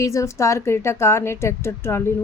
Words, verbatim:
ਤੇਜ਼ ਰਫ਼ਤਾਰ Creta car ਨੇ ਟਰੈਕਟਰ ਟਰਾਲੀ ਨੂੰ